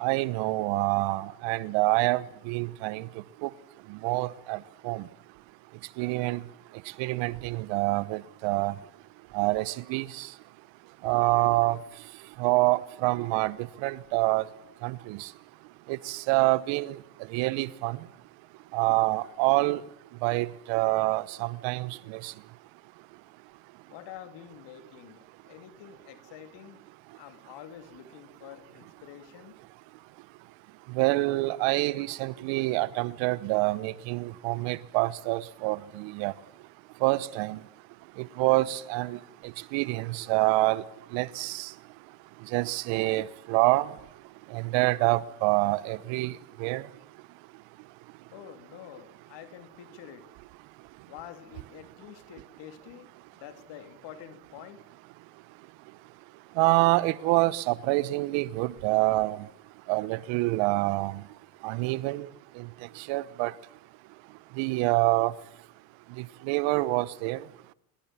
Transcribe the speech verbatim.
I know, uh, and I have been trying to cook more at home, experiment experimenting uh, with uh, uh, recipes uh, for, from uh, different uh, countries. It's uh, been really fun, uh, all but uh, sometimes messy. What have you been making? Anything exciting? I'm always looking for inspiration. Well, I recently attempted uh, making homemade pastas for the uh, first time. It was an experience. Uh, let's just say flour ended up uh, everywhere. Oh no, I can picture it. Was it at least tasty? That's the important point. Uh, it was surprisingly good, uh, a little uh, uneven in texture, but the uh, the flavor was there.